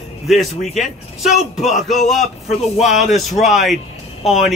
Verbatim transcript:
this weekend. So buckle up for the wildest ride on